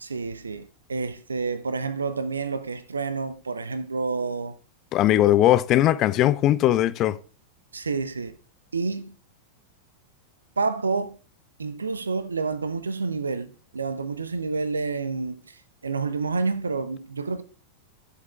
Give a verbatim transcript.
Sí, sí. Este, por ejemplo, también lo que es Trueno, por ejemplo, Amigo de Woz, tienen una canción juntos, de hecho. sí, sí. Y Papo incluso levantó mucho su nivel, levantó mucho su nivel en, en los últimos años, pero yo creo